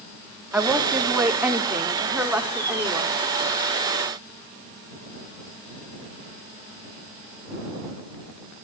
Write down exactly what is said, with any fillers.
I won't give away anything, her less than anyone.